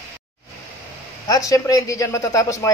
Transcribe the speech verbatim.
At syempre hindi dyan matatapos mga